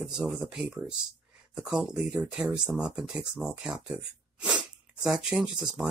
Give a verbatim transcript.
over the papers. The cult leader tears them up and takes them all captive. Zack changes his mind